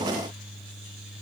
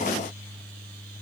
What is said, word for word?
(no speech)